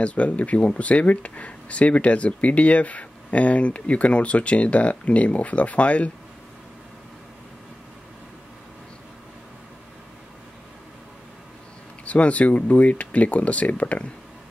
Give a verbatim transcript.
as well. If you want to save it, save it as a P D F, and you can also change the name of the file. So once you do it, click on the save button.